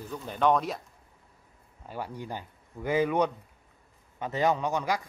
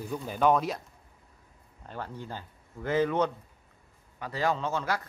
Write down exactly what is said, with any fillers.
sử dụng để đo điện. Đấy, các bạn nhìn này, ghê luôn. Bạn thấy không? Nó còn gác